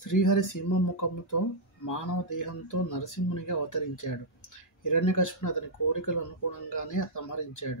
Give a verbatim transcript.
శ్రీహరి సింహముఖముతో మానవ దేహంతో నరసింహునిగా అవతరించాడు. హిరణ్యకశిపుని అతని కోరికలు అనుగుణంగానే సంహరించాడు.